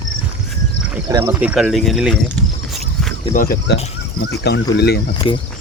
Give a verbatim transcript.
इकडे मक्की काढली गेलेली आहे, ते बघू शकता मक्की काढून ठेवलेली आहे. मक्की